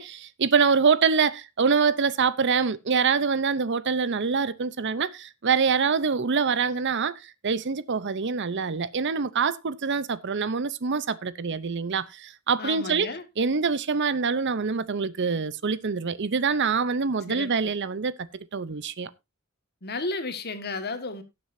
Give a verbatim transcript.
இப்ப நான் ஒரு ஹோட்டல்ல உணவகத்துல சாப்பிடுறேன். யாராவது வந்து அந்த ஹோட்டல்ல நல்லா இருக்குன்னு சொன்னாங்கன்னா, வேற யாராவது உள்ள வராங்கன்னா, "தயவு செஞ்சு போகாதீங்க நல்லா இல்ல." ஏன்னா நம்ம காசு குடுத்து தான் சாப்பிடுறோம். நம்ம ஒண்ணும் சும்மா சாப்பிட கிடையாது இல்லைங்களா? அப்படின்னு சொல்லி ஆமாங்க. எந்த விஷயமா இருந்தாலும் நான் வந்து மத்தவங்களுக்கு சொல்லி தந்துருவேன். இதுதான் நான் வந்து முதல் சிறப்பு. வேலையில வந்து கத்துக்கிட்ட ஒரு விஷயம். நல்ல விஷயங்க. அதாவது உங்க